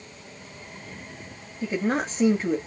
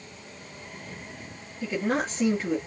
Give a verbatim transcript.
He could not seem to